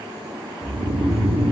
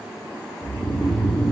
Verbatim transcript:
(no speech)